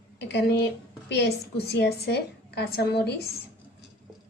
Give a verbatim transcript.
এখানে পেঁয়াজ কুচি আছে, কাঁচামরিচ,